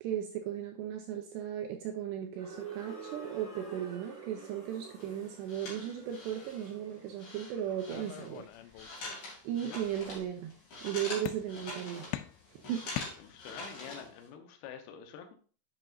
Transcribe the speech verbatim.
que se cocina con una salsa hecha con el queso cacho o pecorino, que son quesos que tienen sabor, no son súper fuertes, no son como el queso azul, pero tienen sabor. Y pimienta negra, y yo creo que se te encantaría. Suena genial, a mí me gusta esto, suena